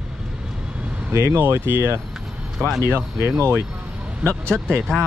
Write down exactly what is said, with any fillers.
Ghế ngồi thì các bạn nhìn đâu, ghế ngồi đậm chất thể thao.